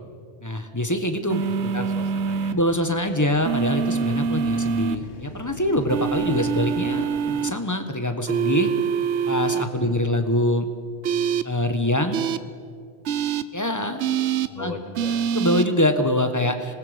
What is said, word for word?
Nah, biasanya kayak gitu. Dengan suasana ya. Bawa suasana aja, padahal itu sebenarnya aku lagi nggak sedih. Ya pernah sih beberapa kali juga sebaliknya, sama ketika aku sedih, pas aku dengerin lagu, eee, Riang, ya, lag Kebawa juga. kebawa juga, kebawa kayak